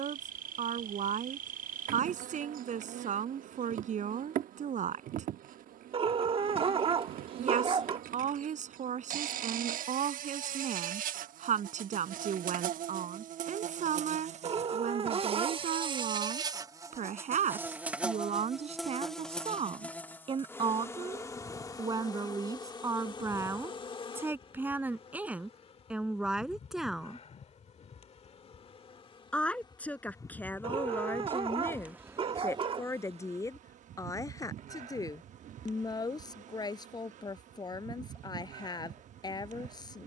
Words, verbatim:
fields are white. I sing this song for your delight. Yes, all his horses and all his men, Humpty Dumpty went on. In summer, when the days are long, perhaps you'll understand the song. In autumn, when the leaves are brown, take pen and ink and write it down. I took a kettle large and new, fit for the deed I had to do. Most graceful performance I have ever seen.